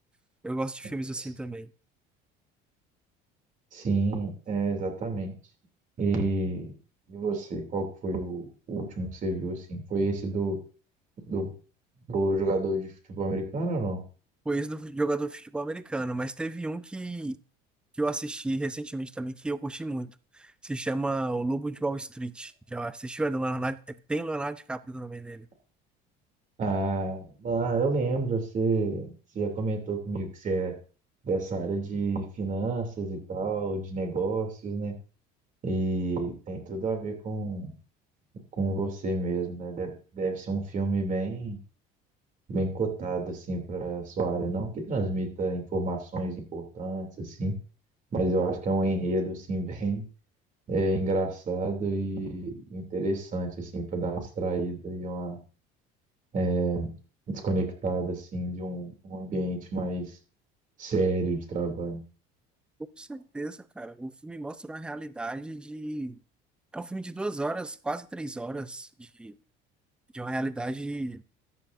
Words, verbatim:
Eu gosto de filmes assim também. Sim, é, exatamente. E, e você, qual foi o, o último que você viu assim? Foi esse do, do, do jogador de futebol americano ou não? Foi esse do jogador de futebol americano, mas teve um que, que eu assisti recentemente também que eu curti muito. Se chama O Lobo de Wall Street. Já assistiu? É do Leonardo, é- tem Leonardo DiCaprio também nele. Ah, ah, eu lembro, você, você já comentou comigo que você é dessa área de finanças e tal, de negócios, né? E tem tudo a ver com, com você mesmo, né? Deve, deve ser um filme bem, bem cotado, assim, para sua área. Não que transmita informações importantes, assim, mas eu acho que é um enredo, assim, bem é, engraçado e interessante, assim, para dar uma distraída e uma desconectada, assim, de um, um ambiente mais sério de trabalho. Com certeza, cara. O filme mostra uma realidade de. É um filme de duas horas, quase três horas, de, de uma realidade